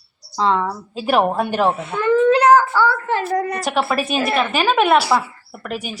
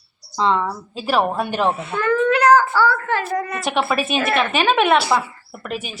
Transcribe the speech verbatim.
ਹਾਂ ਇੱਧਰ ਆਓ, ਅੰਦਰ ਆਓ ਪਹਿਲਾਂ। ਅੱਛਾ ਕੱਪੜੇ ਚੇਂਜ ਕਰਦੇ ਆ ਨਾ ਪਹਿਲਾਂ ਆਪਾਂ, ਕੱਪੜੇ ਚੇਂਜ